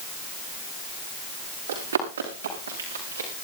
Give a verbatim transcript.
(no speech)